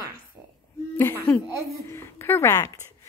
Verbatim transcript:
Glasses. Glasses. Correct.